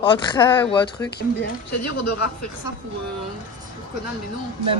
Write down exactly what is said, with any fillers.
Entrée ou un truc. J'aime bien. J'allais dire on devra refaire ça pour, euh, pour Conan mais non. Même